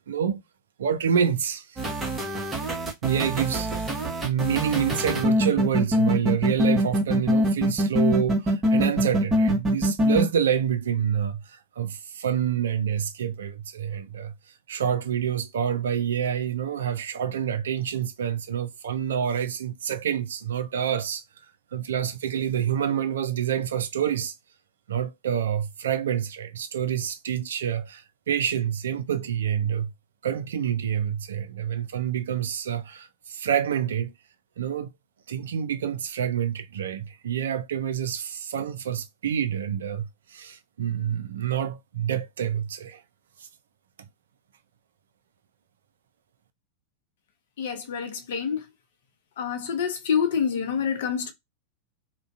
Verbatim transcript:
No, what remains? A I gives meaning inside virtual worlds, while uh, real life often, you know, feels slow and uncertain. Right? This blurs the line between uh, uh, fun and escape, I would say. And uh, short videos powered by A I, you know, have shortened attention spans. You know, fun now arrives in seconds, not hours. And philosophically, the human mind was designed for stories, not uh, fragments. Right? Stories teach uh, patience, empathy, and uh, continuity, I would say. And when fun becomes uh, fragmented, you know, thinking becomes fragmented, right? Yeah, optimizes fun for speed and uh, mm, not depth, I would say. Yes, well explained. Uh, so there's few things, you know, when it comes to